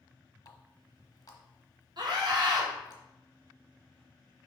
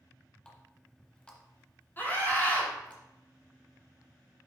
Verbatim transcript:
(no speech)